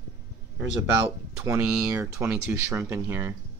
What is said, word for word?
There's about twenty or twenty-two shrimp in here.